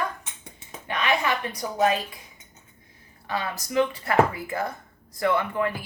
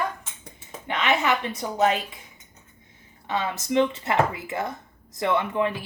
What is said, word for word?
Now I happen to like um, smoked paprika, so I'm going to